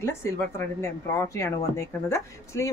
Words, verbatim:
Silver ത്രെഡിന്റെ embroidery ആണ് വന്നേക്കുന്നത്. സ്ലീവ്